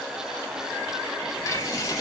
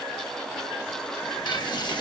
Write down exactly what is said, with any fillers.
(no speech)